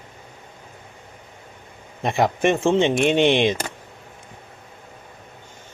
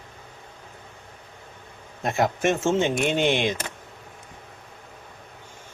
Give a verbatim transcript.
นะครับซึ่งซุ้มอย่างนี้นี่